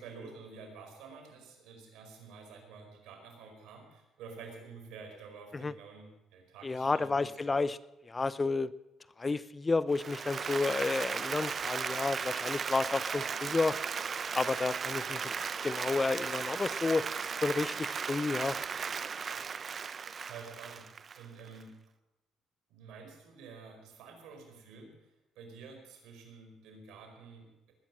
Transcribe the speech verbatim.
Verlosen, also wie alt warst du damals, als äh, das erste Mal, sage ich mal, die Gartenerfahrung kam? Oder vielleicht so ungefähr, ich glaube, auf den Mhm. genauen, äh, Tag nicht Ja, da war ich vielleicht, ja, so drei, vier, wo ich mich dann so, äh, erinnern kann. Ja, wahrscheinlich war's auch schon früher, aber da kann ich mich jetzt genau erinnern, aber so schon richtig früh, ja. Und, ähm, meinst du, der das Verantwortungsgefühl bei dir zwischen dem Garten